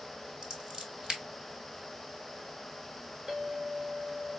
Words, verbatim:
(no speech)